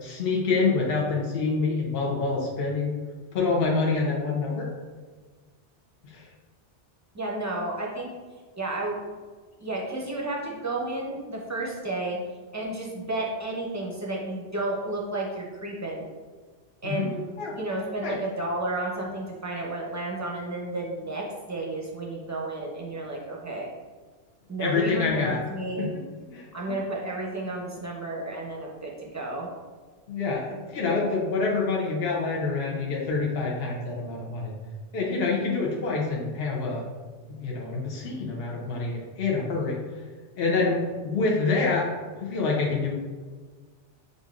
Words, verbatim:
sneak in without them seeing me while while spending, put all my money on that one number? Yeah, no, I think yeah, I w yeah, 'cause you would have to go in the first day and just bet anything so that you don't look like you're creeping Mhm. and, Yeah, you know, spend, like, right. a dollar on something to find out what it lands on, and then the next day is when you go in and you're like, "Okay, nobody Everything I got. remembers me. I'm gonna put everything on this number, and then I'm good to go." Yeah, you know, the whatever money you got lying around, you get thirty-five times that amount of money. And, you know, you can do it twice and have a, you know, an obscene amount of money in a hurry. And then with that, I feel like I can do